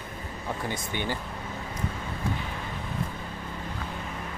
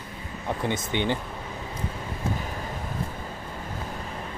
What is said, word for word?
a canestine.